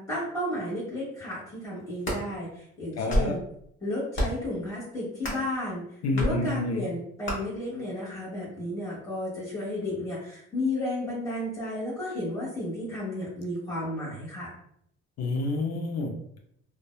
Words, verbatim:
ตั้งเป้าหมายเล็กๆค่ะที่ทำเองได้อย่างเช่นลดใช้ถุงพลาสติกที่บ้านหรือว่าการเปลี่ยนแปลงเล็กๆเนี่ยนะคะแบบนี้เนี่ยก็จะช่วยให้เด็กเนี่ยมีแรงบันดาลใจแล้วก็เห็นว่าสิ่งที่ทำเนี่ยมีความหมายค่ะ อืม